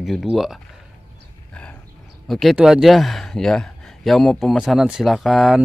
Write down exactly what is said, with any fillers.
tujuh dua. Oke, itu aja ya. Yang mau pemesanan silakan